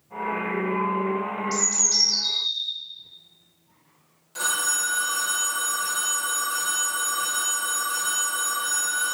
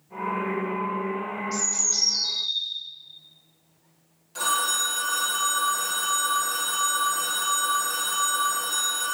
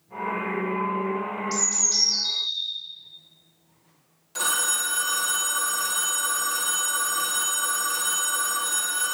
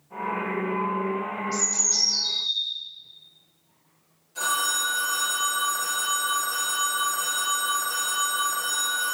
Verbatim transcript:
(no speech)